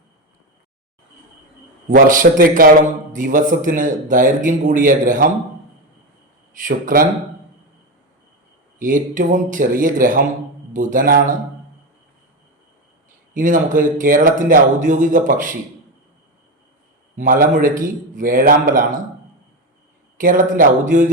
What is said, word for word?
വർഷത്തെക്കാളും ദിവസത്തിന് ദൈർഘ്യം കൂടിയ ഗ്രഹം ശുക്രൻ. ഏറ്റവും ചെറിയ ഗ്രഹം ബുധനാണ്. ഇനി നമുക്ക് കേരളത്തിൻ്റെ ഔദ്യോഗിക പക്ഷി മലമുഴക്കി വേഴാമ്പലാണ്. കേരളത്തിൻ്റെ ഔദ്യോഗിക